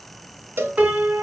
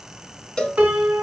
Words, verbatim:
(no speech)